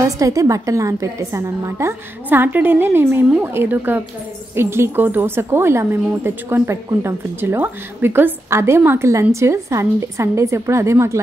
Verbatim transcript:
First అయితే బట్టలు నానబెట్టేసాను అనమాట. సాటర్డేనే మేము ఏదో ఒక ఇడ్లీకో దోశకో ఇలా మేము తెచ్చుకొని పెట్టుకుంటాం ఫ్రిడ్జ్లో. బికాజ్ అదే మాకు లంచ్. సండే సండేస్ ఎప్పుడు అదే మాకు